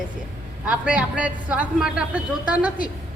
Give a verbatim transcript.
આપણે આપણે સ્વાર્થ માટે આપણે જોતા નથી,